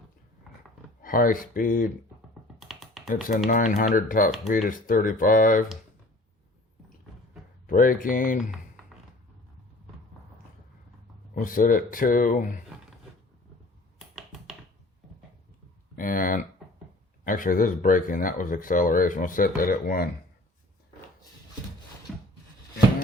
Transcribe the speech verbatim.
High speed, it's a nine hundred, top speed is thirty-five. Braking, we'll set it two. And actually this is braking, that was acceleration. We'll set that at one.